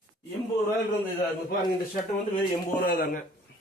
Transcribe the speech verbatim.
எண்பது ரூபாய்க்கு வந்து இதாக பாருங்க. இந்த ஷர்ட் வந்து வெறும் எண்பது ரூபா தாங்க.